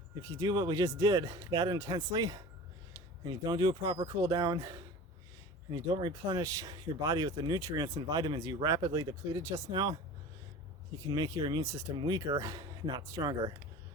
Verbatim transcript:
If you do what we just did that intensely, and you don't do a proper cool down, and you don't replenish your body with the nutrients and vitamins you rapidly depleted just now, you can make your immune system weaker, not stronger.